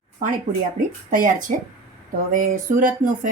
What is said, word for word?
પાણીપુરી આપણી તૈયાર છે. તો હવે સુરતનું